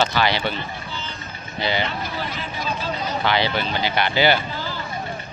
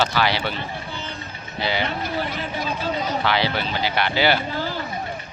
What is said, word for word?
ถ่ายให้เบิ่งเออถ่ายให้เบิ่งบรรยากาศเด้อ